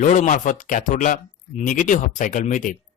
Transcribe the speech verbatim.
load मार्फत कॅथोडला negative half cycle मिळते